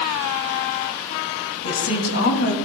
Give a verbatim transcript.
It seems almost